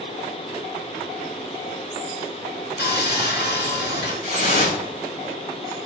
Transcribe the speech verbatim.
(no speech)